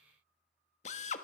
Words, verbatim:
(no speech)